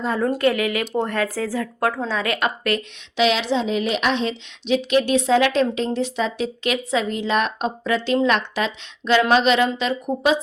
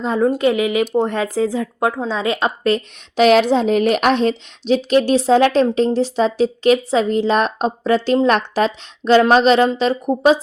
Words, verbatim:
घालून केलेले पोह्याचे झटपट होणारे अप्पे तयार झालेले आहेत। जितके दिसायला टेम्पटिंग दिसतात तितकेच चवीला अप्रतिम लागतात। गरमागरम तर खूपच